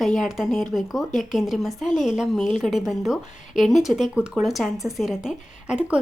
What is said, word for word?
ಕೈ ಆಡ್ತಾನೆ ಇರಬೇಕು, ಯಾಕೆಂದರೆ ಮಸಾಲೆ ಎಲ್ಲ ಮೇಲ್ಗಡೆ ಬಂದು ಎಣ್ಣೆ ಜೊತೆ ಕೂತ್ಕೊಳ್ಳೋ ಚಾನ್ಸಸ್ ಇರುತ್ತೆ. ಅದಕ್ಕೋಸ್ಕರ